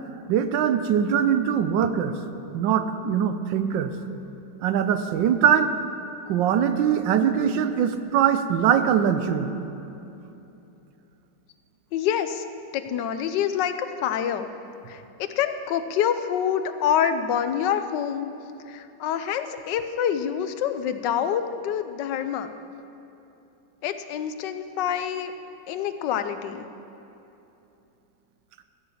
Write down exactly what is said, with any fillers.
They turn children into workers, not, you know, thinkers. And at the same time, quality education is priced like a luxury. Yes, technology is like a fire. It can cook your food or burn your home. Uh, hence, if we used to without the dharma, it's intensify inequality.